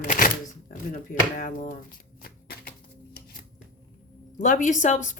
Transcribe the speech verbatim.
I've been up here mad long. Love yourself,